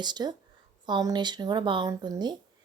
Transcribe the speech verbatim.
Taste combination కూడా బాగుంటుంది.